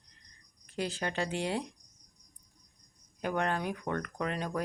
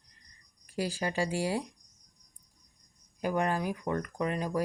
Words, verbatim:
খেসাটা দিয়ে এবার আমি ফোল্ড করে নেব